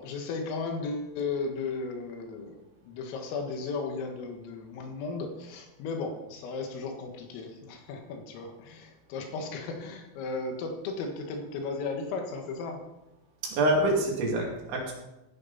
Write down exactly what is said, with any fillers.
J'essaye quand même de, de, de faire ça à des heures où il y a de, de moins de monde, mais bon, ça reste toujours compliqué, tu vois. Toi, je pense que euh, toi, toi, t'es, t'es- t'es basé à Halifax, hein, c'est ça? Euh, oui, c'est exact. Act-